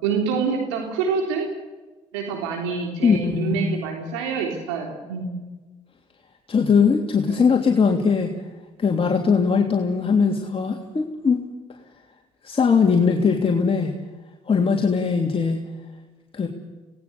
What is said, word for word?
운동했던 크루들에서 많이 제 음. 인맥이 많이 쌓여 있어요. 음. 저도 저도 생각지도 않게 그 마라톤 활동하면서 쌓은 인맥들 때문에 얼마 전에 이제 그